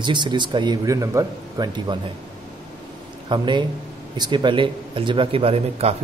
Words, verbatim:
Physics series का ये video number इक्कीस है। हमने इसके पहले अलजेब्रा के बारे में काफ़ी